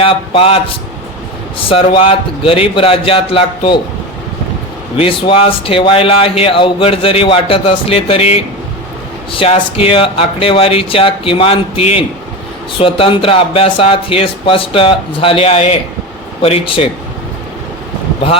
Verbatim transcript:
पाच सर्वात गरीब राज्यात लागतो. विश्वास ठेवायला हे अवघड जरी वाटत असले तरी शासकीय आकडेवारीच्या किमान तीन स्वतंत्र अभ्यासात हे स्पष्ट झाले आहे. परिच्छेद